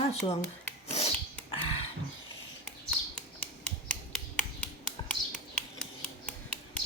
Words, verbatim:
ช่วง